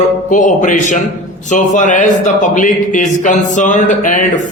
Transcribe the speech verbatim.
cooperation so far as the public is concerned and